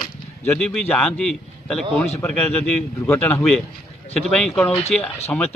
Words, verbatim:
जदि भी जाती ताले कौन प्रकार जदि दुर्घटना हुए से कौन हो समस्त